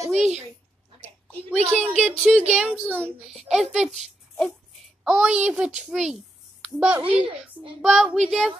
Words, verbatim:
we okay. we can get two games um, if it's if only if it's free. But we but we def